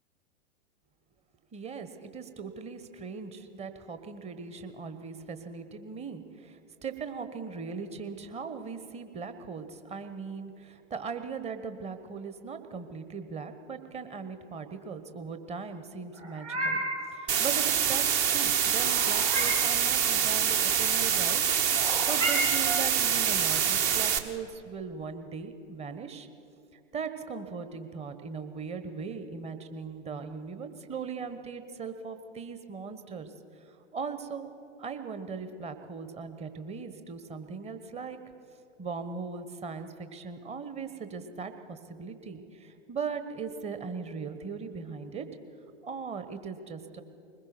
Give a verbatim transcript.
Yes, it is totally strange that Hawking radiation always fascinated me. Stephen Hawking really changed how we see black holes. I mean, the idea that the black hole is not completely black but can emit particles over time seems magical. But if that's true, then black holes are not entirely eternal, right? But does mean that even the largest black holes will one day vanish? That's comforting thought in a weird way, imagining the universe slowly empty itself of these monsters. Also, I wonder if black holes are gateways to something else like wormholes. Science fiction always suggests that possibility. But is there any real theory behind it? Or it is just